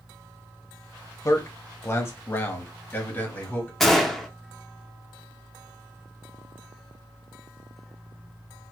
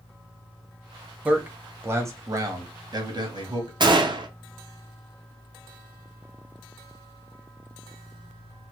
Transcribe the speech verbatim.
Clerk glanced round. Evidently Hook